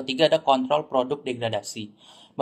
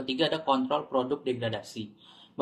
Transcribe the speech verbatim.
Ketiga ada kontrol produk degradasi.